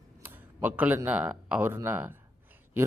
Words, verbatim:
ಮಕ್ಕಳನ್ನು ಅವ್ರನ್ನ